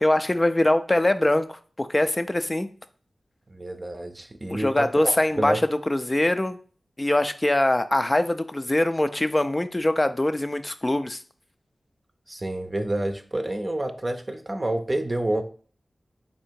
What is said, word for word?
Eu acho que ele vai virar o Pelé branco, porque é sempre assim. Verdade. O E tá com jogador sai em oito, baixa né? do Cruzeiro e eu acho que a, a raiva do Cruzeiro motiva muitos jogadores e muitos clubes. Sim, verdade. Porém, o Atlético ele tá mal. Perdeu ontem.